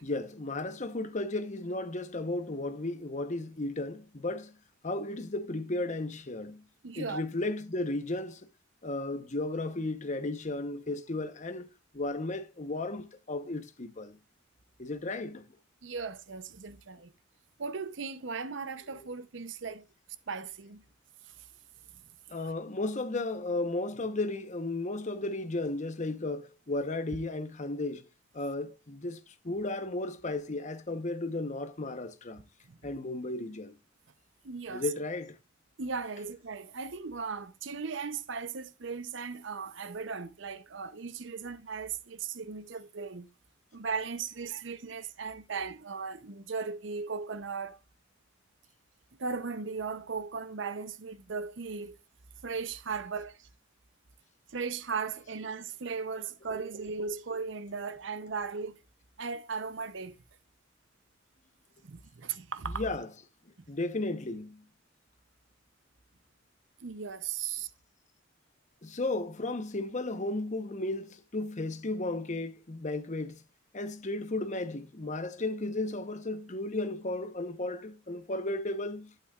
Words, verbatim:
Yes, Maharashtra food culture is not just about what we what is eaten, but how it is the prepared and shared. It Yeah. reflects the region's uh, geography, tradition, festival, and warmth warmth of its people. Is it right? Yes, yes, is it right? What do you think? Why Maharashtra food feels like spicy? Uh, most of the uh, most of the re, uh, most of the region, just like uh, Waradi and Khandesh, uh, this food are more spicy as compared to the North Maharashtra and Mumbai region. Is it Yes. right? Yeah, yeah, is it right? I think um, chili and spices blends and uh, abundant. Like uh, each region has its signature blend, balanced with sweetness and tang. Uh, jerky, coconut, tarbandi or coconut balanced with the heat, fresh harbor, fresh herbs enhance flavors, curries leaves, coriander, and garlic, and aroma depth. Yes, definitely. Yes. So, from simple home cooked meals to festive banquet, banquets and street food magic, Maharashtrian cuisines offers a truly uncor- unfor- unforgettable